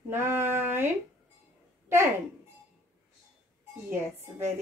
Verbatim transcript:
nine, ten. Yes, very